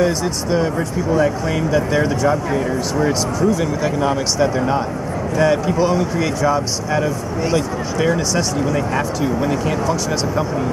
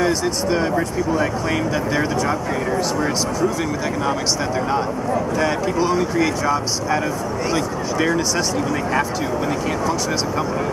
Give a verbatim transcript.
It's the rich people that claim that they're the job creators, where it's proven with economics that they're not. That people only create jobs out of like bare necessity when they have to, when they can't function as a company.